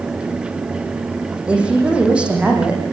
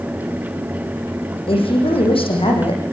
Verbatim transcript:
If you really wish to have it.